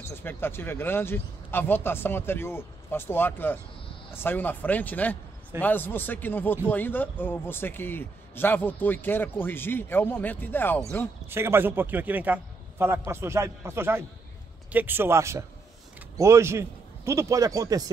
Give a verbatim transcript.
Essa expectativa é grande. A votação anterior, o pastor Átila saiu na frente, né? Sim. Mas você que não votou ainda, ou você que já votou e quer corrigir, é o momento ideal, viu? Chega mais um pouquinho aqui, vem cá, falar com o pastor Jaime. Pastor Jaime, o que, que o senhor acha? Hoje, tudo pode acontecer.